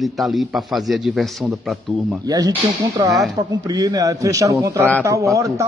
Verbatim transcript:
Ele está ali para fazer a diversão para a turma. E a gente tem um contrato é. para cumprir, né? Fecharam um o contrato tal hora e tal.